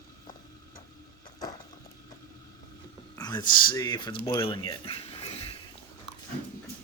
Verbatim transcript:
Let's see if it's boiling yet.